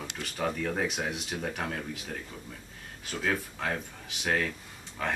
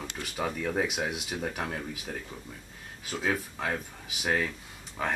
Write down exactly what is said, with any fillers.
to start the other exercises till that time I reach that equipment. So if I've, say,